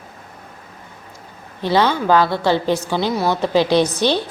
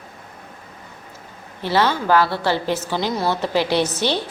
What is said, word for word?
ఇలా బాగా కలిపేసుకొని మూత పెట్టేసి